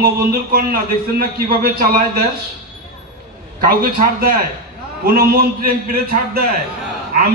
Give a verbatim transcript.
বঙ্গবন্ধুর কন্যা দেখছেন না কিভাবে চালায় দেশ, কাউকে ছাড় দেয়? কোন মন্ত্রী এমপি ছাড় দেয়?